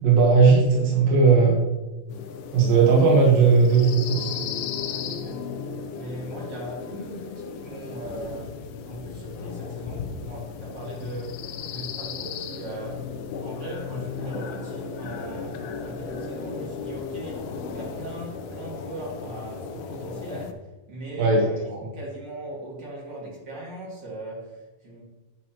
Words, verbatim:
de barragiste. C'est un peu, euh, ça doit être un peu un match de, de foot pour ça. Ouais, c'est clair. Mais moi, il y a deux petites qui m'ont euh, qui m'ont plus surpris cette saison. Bon, tu as parlé de, de Strasbourg qui, euh, en vrai, moi je me dis en, en début de saison, je me suis dit, ok, il y a plein, plein de joueurs à fort potentiel, mais Ouais, euh, ils ont exactement. quasiment aucun joueur d'expérience. Euh,